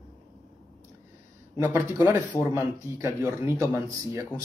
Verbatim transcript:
Una particolare forma antica di ornitomanzia